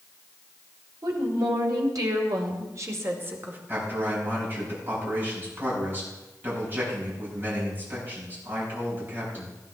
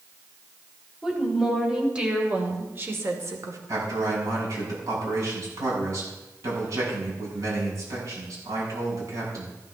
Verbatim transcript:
Good morning, dear one, she said sickly. After I monitored the operation's progress, double-checking it with many inspections, I told the captain,